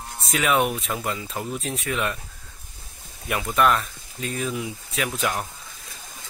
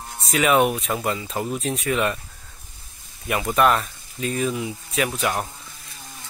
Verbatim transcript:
饲料成本投入进去了，养不大，利润见不着。